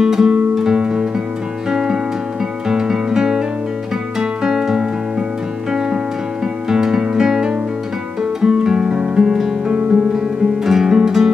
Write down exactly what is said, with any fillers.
(no speech)